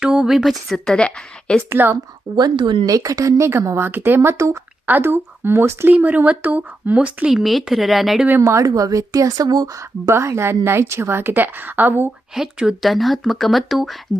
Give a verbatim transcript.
ವಿಭಜಿಸುತ್ತದೆ. ಇಸ್ಲಾಂ ಒಂದು ನಿಕಟ ನಿಗಮವಾಗಿದೆ ಮತ್ತು ಅದು ಮುಸ್ಲಿಮರು ಮತ್ತು ಮುಸ್ಲಿಮೇತರರ ನಡುವೆ ಮಾಡುವ ವ್ಯತ್ಯಾಸವು ಬಹಳ ನೈಜವಾಗಿದೆ. ಅವು ಹೆಚ್ಚು ಧನಾತ್ಮಕ ಮತ್ತು